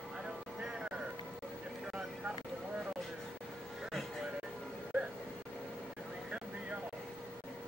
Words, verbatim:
I don't care if you're on top of the world in earthquake. It can be yellow.